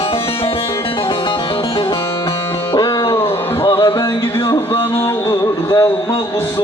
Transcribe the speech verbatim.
Oh, ana ben gidiyorum da ne olur kalma kusur.